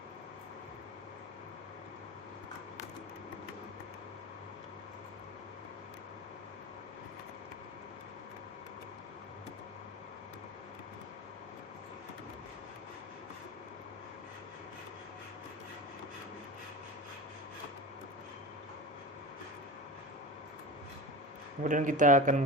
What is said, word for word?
Kemudian kita akan